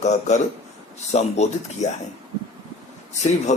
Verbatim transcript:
कहकर संबोधित किया है। श्री